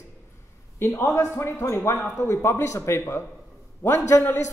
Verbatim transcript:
In August twenty twenty-one, after we published a paper, one journalist